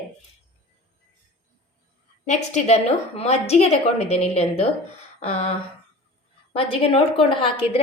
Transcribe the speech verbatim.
next ಇದನ್ನು ಮಜ್ಜಿಗೆ ತಗೊಂಡಿದ್ದೇನೆ ಇಲ್ಲೊಂದು ಮಜ್ಜಿಗೆ ನೋಡ್ಕೊಂಡು ಹಾಕಿದರೆ